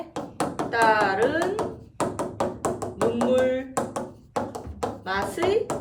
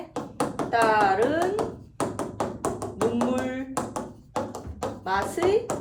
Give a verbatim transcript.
딸은 눈물 맛을